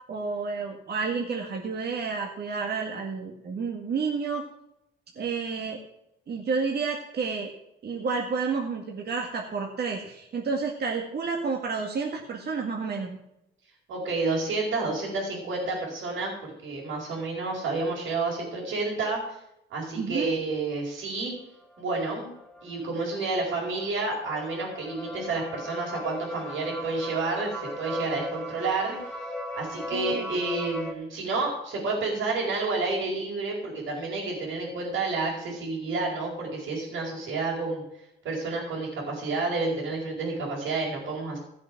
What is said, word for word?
o, eh, o alguien que los ayude a cuidar al, al- al niño. eh, y yo diría que igual podemos multiplicar hasta por tres. Entonces calcula como para doscientas personas más o menos. Ok, doscientas, doscientas cincuenta personas, porque más o menos habíamos llegado a ciento ochenta, así Ujú. que sí, bueno, y como es un día de la familia, al menos que limites a las personas a cuántos familiares pueden llevar, se puede llegar a descontrolar. Así que, em, si no, se puede pensar en algo al aire libre, porque también hay que tener en cuenta la accesibilidad, ¿no? Porque si es una sociedad con personas con discapacidad, deben tener diferentes discapacidades, no podemos